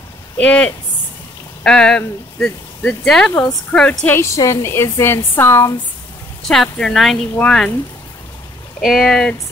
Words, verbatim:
it's um, the the devil's quotation is in Psalms chapter ninety-one, and